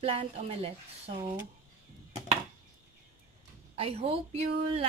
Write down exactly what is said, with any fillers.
plant omelette. So I hope you